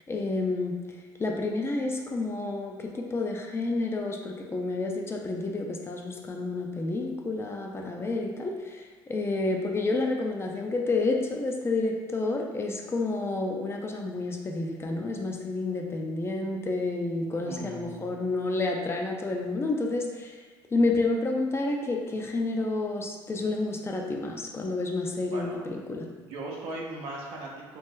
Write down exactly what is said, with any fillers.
Em, la primera es como qué tipo de géneros, porque como me habías dicho al principio que estabas buscando una película para ver y tal, eh, porque yo la recomendación que te he hecho de este director es como una cosa muy específica, ¿no? Es más cine independiente y cosas que a lo Mm, mejor no le atraen a todo el mundo. Entonces, mi primera pregunta era que, ¿qué géneros te suelen gustar a ti más cuando ves una serie o una Bueno, película? yo soy más fanático